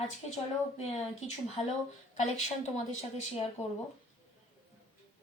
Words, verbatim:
আজকে চলো কিছু ভালো কালেকশন তোমাদের সাথে শেয়ার করব।